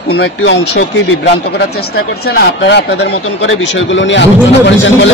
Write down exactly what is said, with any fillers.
কোনো একটি অংশকে বিভ্রান্ত করার চেষ্টা করছেন। আপনারা আপনাদের মতন করে বিষয়গুলো নিয়ে আলোচনা করেছেন বলে